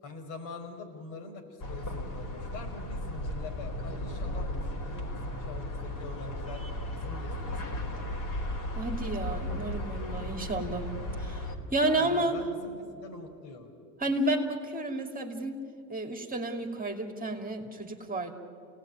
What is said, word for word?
Hani zamanında bunların da psikolojisini bozmuşlar. Bir zincirle beraber. İnşallah bizim çağımızdaki öğrenciler hadi ya, umarım vallahi inşallah. Yani ama hani ben bakıyorum mesela bizim e, üç dönem yukarıda bir tane çocuk var.